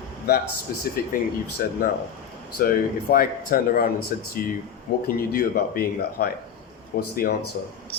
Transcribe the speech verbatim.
that specific thing that you've said now. So if I turned around and said to you, what can you do about being that height? What's the answer?